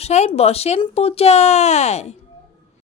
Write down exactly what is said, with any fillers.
মশাই বসেন পূজায়।